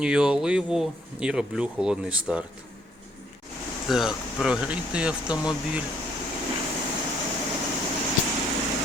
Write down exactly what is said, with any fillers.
Оливу і роблю холодний старт. Так, прогрітий автомобіль.